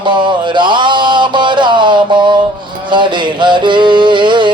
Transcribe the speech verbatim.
Ram Ram Hare Hare.